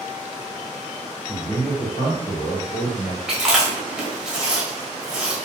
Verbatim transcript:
Bring it to the front door,